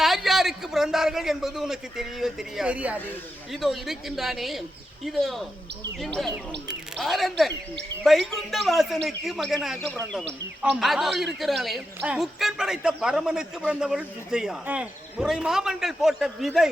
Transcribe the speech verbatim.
யார் யாருக்கு பிறந்தார்கள் என்பது உனக்கு தெரியவே தெரியாது. இதோ இருக்கின்றானே, இதோ இந்த ஆனந்தன் வைகுண்ட வாசனுக்கு மகனாக பிறந்தவன். அதோ இருக்கிறாளே, புக்கன் படைத்த பரமனுக்கு பிறந்தவள் விஜயா. முறை மாமன்கள் போட்ட விதை